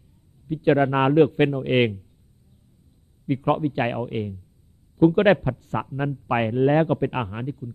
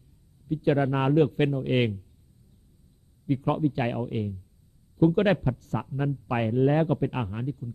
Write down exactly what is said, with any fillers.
พิจารณาเลือกเฟ้นเอาเองวิเคราะห์วิจัยเอาเองคุณก็ได้ผัสสะนั้นไปแล้วก็เป็นอาหารที่คุณ